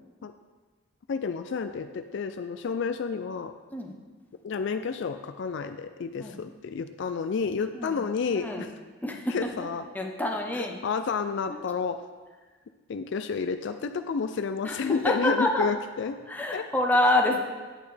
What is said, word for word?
あ、書いてませんって言ってて、その証明書には、うん、じゃあ免許証書かないでいいですって言ったのに、言ったのに、うん、今朝言ったのに朝になったら免許証入れちゃってたかもしれませんって連絡が来てほらーです。